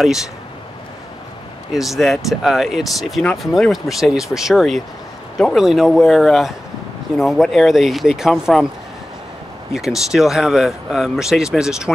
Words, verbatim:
is that uh, it's, if you're not familiar with Mercedes for sure, you don't really know where, uh, you know, what era they, they come from. You can still have a, a Mercedes-Benz that's twenty